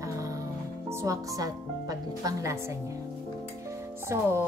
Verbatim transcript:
uh, swak sa pag, panglasa niya. So,